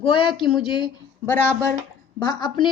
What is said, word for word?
गोया कि मुझे बराबर अपने